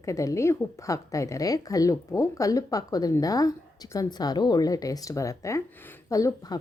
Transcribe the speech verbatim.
ಲೆಕ್ಕದಲ್ಲಿ ಉಪ್ಪು ಹಾಕ್ತಾಯಿದ್ದಾರೆ, ಕಲ್ಲುಪ್ಪು. ಕಲ್ಲುಪ್ಪು ಹಾಕೋದ್ರಿಂದ ಚಿಕನ್ ಸಾರು ಒಳ್ಳೆ ಟೇಸ್ಟ್ ಬರುತ್ತೆ. ಕಲ್ಲುಪ್ಪು ಹಾಕಿ